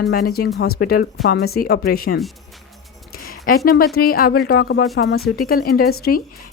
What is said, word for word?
and managing hospital pharmacy operation. At number three, I will talk about pharmaceutical industry.